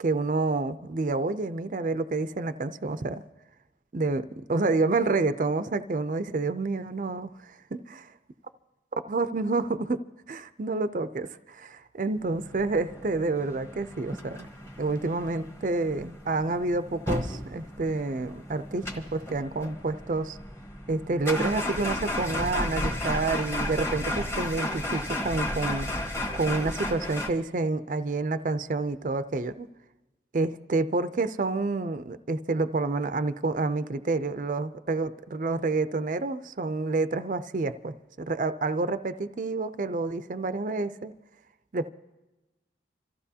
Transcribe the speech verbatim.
que uno diga, oye, mira, a ver lo que dice en la canción, o sea, de, o sea, dígame el reggaetón, o sea, que uno dice, Dios mío, no, por favor, no, no lo toques. Entonces, este, de verdad que sí, o sea, últimamente han habido pocos este, artistas pues, que han compuesto este, letras así que uno se ponga a analizar y de repente que se identifique con, con, con una situación que dicen allí en la canción y todo aquello, ¿no? Este, porque son, este, lo, por lo menos a mi, co- a mi criterio, los, rego- los reggaetoneros son letras vacías, pues, re- a- algo repetitivo que lo dicen varias veces. Le-